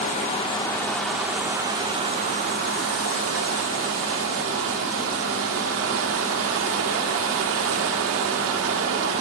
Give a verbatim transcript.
(no speech)